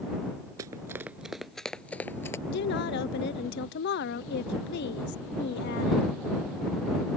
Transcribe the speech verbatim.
Do not open it until tomorrow, if you please, he added.